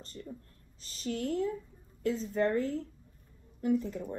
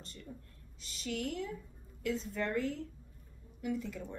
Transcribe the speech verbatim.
She is very, let me think of the word.